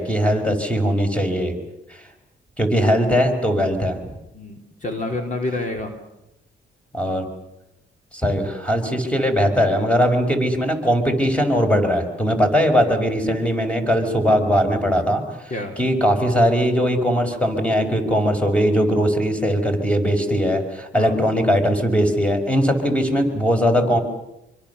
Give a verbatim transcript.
कि हेल्थ अच्छी होनी चाहिए, क्योंकि हेल्थ है तो वेल्थ है। चलना फिरना भी रहेगा। और सही, हर चीज़ के लिए बेहतर है। मगर अब इनके बीच में ना कंपटीशन और बढ़ रहा है। तुम्हें पता है ये बात? अभी रिसेंटली मैंने कल सुबह अखबार में पढ़ा था क्या? कि काफ़ी सारी जो ई कॉमर्स कंपनियां हैं, क्विक कॉमर्स हो गई जो ग्रोसरी सेल करती है, बेचती है, हाँ। इलेक्ट्रॉनिक आइटम्स भी बेचती है, इन सब के बीच में बहुत ज़्यादा